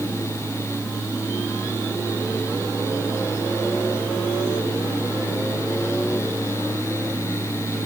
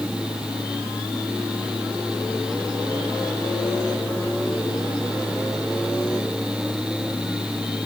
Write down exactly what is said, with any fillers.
(no speech)